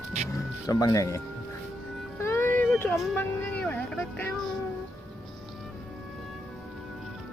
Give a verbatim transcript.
전방향이. 아이고 전방향이 왜 그럴까요?